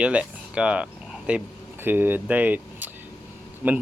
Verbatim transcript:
นี่แหละก็ได้คือได้มัน